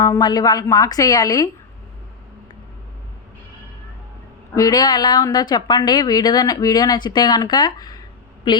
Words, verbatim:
మళ్ళీ వాళ్ళకి మార్క్స్ వేయాలి. వీడియో ఎలా ఉందో చెప్పండి. వీడియో వీడియో నచ్చితే కనుక ప్లీజ్